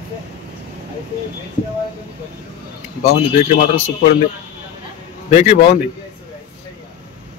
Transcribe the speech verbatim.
బాగుంది బేకరీ మాత్రం సూపర్ ఉంది. బేకరీ బాగుంది.